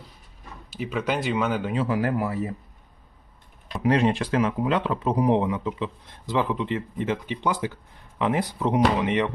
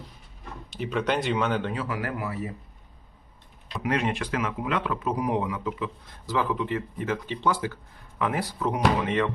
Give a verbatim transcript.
І претензій в мене до нього немає. Нижня частина акумулятора прогумована, тобто зверху тут йде такий пластик, а низ прогумований.